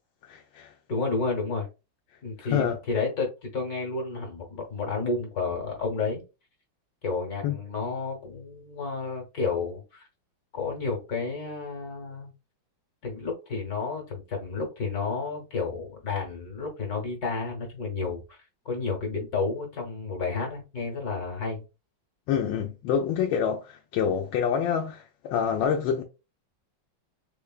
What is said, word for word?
Đúng rồi, đúng rồi, đúng rồi. Thì thì đấy tôi thì tôi nghe luôn hẳn một một, một album của ông đấy. Kiểu nhạc nó cũng ờ, kiểu có nhiều cái ờ, thì lúc thì nó trầm trầm, lúc thì nó kiểu đàn, lúc thì nó guitar, nói chung là nhiều, có nhiều cái biến tấu trong một bài hát ấy, nghe rất là hay. Ừm, ừm, tôi cũng thích cái đó. Kiểu cái đó nhá, ờ, nó được dựng